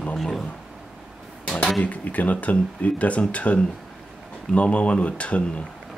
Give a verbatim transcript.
normal. Okay. I think it, it cannot turn, it doesn't turn. Normal one will turn.